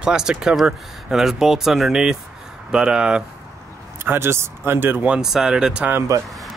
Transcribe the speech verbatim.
plastic cover, and there's bolts underneath, but uh, I just undid one side at a time. But